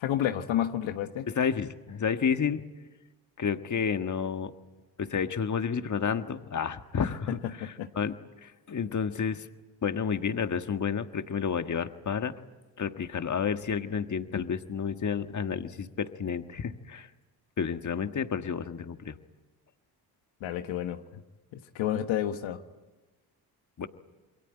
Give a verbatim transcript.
Está complejo, está más complejo este. Está difícil, está difícil. Creo que no, pues ha hecho algo más difícil, pero no tanto. Ah. Bueno, entonces, bueno, muy bien, la verdad es un bueno. Creo que me lo voy a llevar para replicarlo. A ver si alguien lo entiende. Tal vez no hice el análisis pertinente, pero sinceramente me pareció bastante complejo. Dale, qué bueno. Qué bueno que te haya gustado. Bueno.